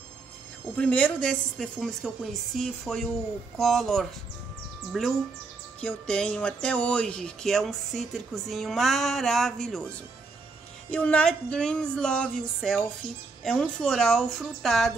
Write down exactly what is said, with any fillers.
O primeiro desses perfumes que eu conheci foi o Color Blue, que eu tenho até hoje, que é um cítricozinho maravilhoso. E o Night Dreams Love Yourself é um floral frutado